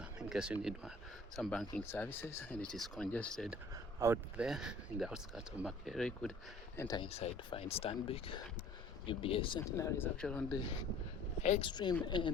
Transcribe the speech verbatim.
in case you need some banking services and it is congested out there in the outskirts of Makerere. You could enter inside, find Stanbic. U B S Centenary is actually on the extreme end.